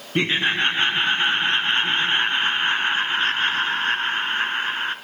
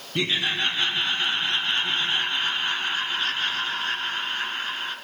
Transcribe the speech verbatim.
(no speech)